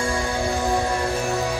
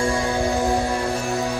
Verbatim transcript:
(no speech)